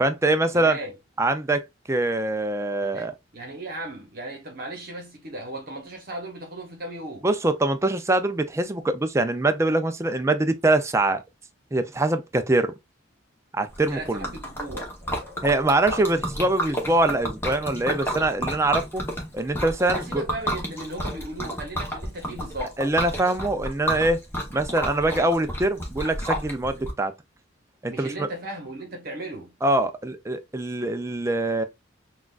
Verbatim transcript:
فانت ايه مثلا تمام. عندك لا آه، يعني ايه يا عم؟ يعني طب معلش بس كده، هو ال تمنتاشر ساعه دول بتاخدهم في كام يوم؟ بص هو ال تمنتاشر ساعه دول بيتحسبوا ك... بص يعني الماده بيقول لك مثلا الماده دي بثلاث ساعات، هي بتتحسب كترم على الترم ثلاث ساعات كله. في الاسبوع. هي ما اعرفش بتحسبوها باسبوع ولا اسبوعين ولا ايه، بس انا اللي انا اعرفه ان انت لا مثلا سيبك ب... بقى من من اللي هم بيقولوه، خلينا في اللي انت فيه بالظبط. اللي انا فاهمه ان انا ايه، مثلا انا باجي اول الترم بيقول لك سجل المواد بتاعتك. انت مش مش اللي م... انت فاهمه واللي انت بتعمله. اه ال... ال... ال...